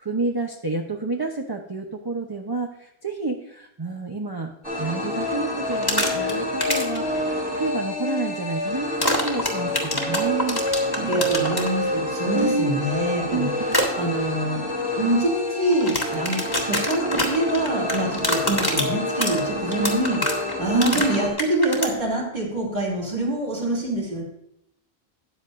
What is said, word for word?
踏み出して、やっと踏み出せたっていうところでは、ぜひ、うん、今、やれるだけのことをね、やられた方が、悔いが残らないんじゃないかなって気がしますけどね。ありがとうございます。そうですよね。でもあの一日あの他の家は、まあ、ちょっと命をね、つける直前に、ああ、でもやってればよかったなっていう後悔も、それも恐ろしいんですよ。